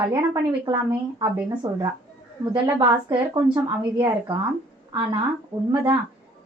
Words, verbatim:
கல்யாணம் பண்ணி வைக்கலாமே அப்படின்னு சொல்றா. முதல்ல பாஸ்கர் கொஞ்சம் அமைதியா இருக்கான். ஆனா உண்மைதான்,